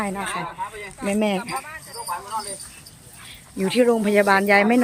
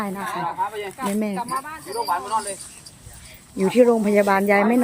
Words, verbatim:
ได้นะคะแม่แม่อยู่ที่โรงพยาบาลยายไม่